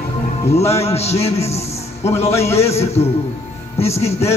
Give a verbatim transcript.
Lá em Gênesis, ou melhor, lá em Êxodo, diz que em